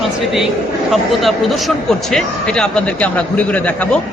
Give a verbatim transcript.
সাংস্কৃতিক সভ্যতা প্রদর্শন করছে, এটা আপনাদেরকে আমরা ঘুরে ঘুরে দেখাবো।